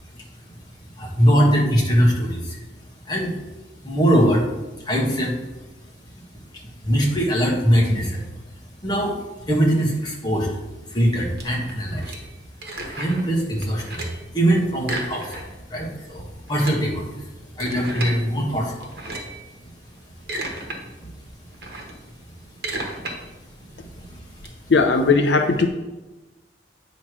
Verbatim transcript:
not the Instagram stories. And moreover, I would say mystery alert imagination. Now everything is exposed, filtered, and analyzed. Then feels exhausting, even from the outside, right? So, what's your take on this? I would love to get more thoughts from you. Yeah, I'm very happy to